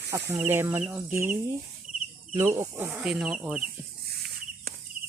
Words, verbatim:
akong lemon og gi luok og tinuod.